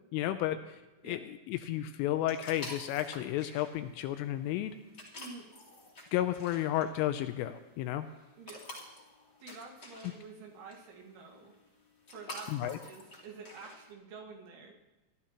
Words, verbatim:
you know, but I if you feel like, "Hey, this actually is helping children in need," Mhm. go with where your heart tells you to go, you know? Yeah. See, that's the only reason I say no for that part Right. is is it actually going there?